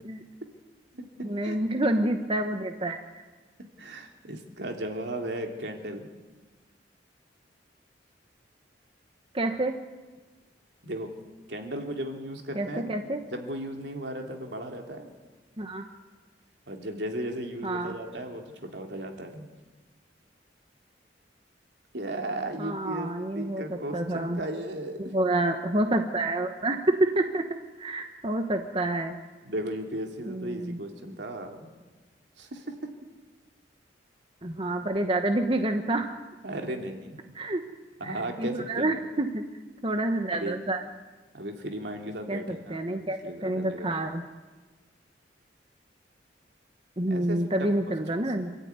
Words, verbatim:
नहीं, जो जीतता है वो देता है। इसका जवाब है कैंडल। कैसे? देखो, कैंडल को जब हम यूज करते कैसे हैं, कैसे? जब वो यूज नहीं हुआ रहता तो बड़ा रहता है, हाँ। और जब जैसे जैसे यूज होता हाँ। जाता है वो तो छोटा होता जाता है। या हाँ, ये यूपीएससी हो का सकता था। क्वेश्चन था ये। हो गया। हो सकता है होता। हो सकता है। देखो, यूपीएससी से तो इजी हम्म, क्वेश्चन था। हाँ, पर ये ज्यादा डिफिकल्ट था। अरे नहीं, हाँ ये कह सकते हो। थोड़ा थोड़ा सा अभी ज्यादा था। अभी फ्री माइंड के साथ कह बैठे हैं सकते ना, हैं, नहीं कह इसलिए सकते, नहीं ज्यादा तो लग था। रहा है। ऐसे हम्म, ऐसे तभी टफ नहीं चल रहा ना। क्वेश्चंस